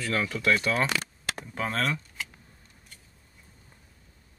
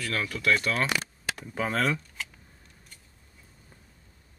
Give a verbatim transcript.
nam tutaj to, ten panel.